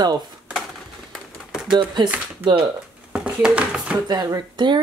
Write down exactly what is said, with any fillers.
The pis the okay, let's put that right there.